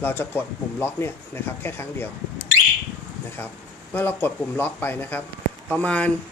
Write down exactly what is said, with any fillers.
เราจะกดปุ่มล็อกเนี่ยนะครับแค่ครั้งเดียวนะครับเมื่อเรากดปุ่มล็อกไปนะครับประมาณ